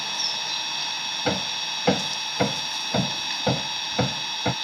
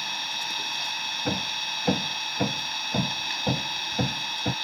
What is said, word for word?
(no speech)